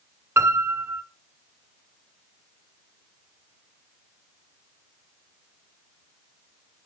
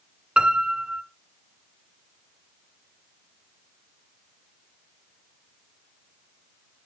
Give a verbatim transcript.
(no speech)